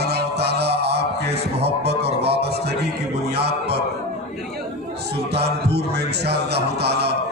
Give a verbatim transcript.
ताला आपके इस मोहब्बत और वाबस्तगी की बुनियाद पर सुल्तानपुर में इंशाअल्लाह ताला